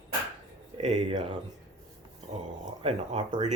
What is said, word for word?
a, uh, oh, an operating